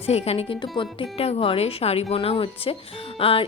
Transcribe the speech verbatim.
সেখানে কিন্তু প্রত্যেকটা ঘরে শাড়ি বোনা হচ্ছে। আর